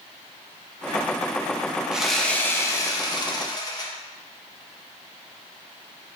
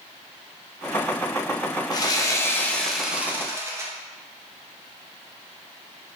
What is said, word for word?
(no speech)